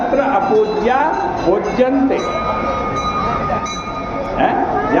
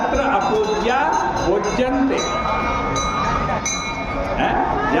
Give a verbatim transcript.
अपूज्या पूज्यन्ते।